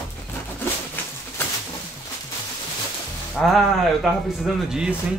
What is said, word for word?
Ah, eu tava precisando disso, hein?